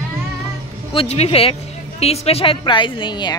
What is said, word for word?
कुछ भी फेक, तीस पे शायद प्राइस नहीं है।